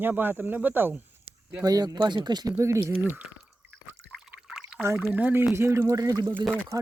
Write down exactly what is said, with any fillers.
ત્યાં પાસે તમને બતાવું ભાઈ એક પાસે કસલી પકડી છે જો આ જો નાની સેવડી મોટી નથી બાકી તો